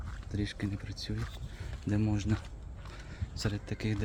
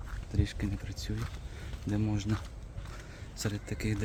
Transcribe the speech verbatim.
трішки не працює, де можна серед таких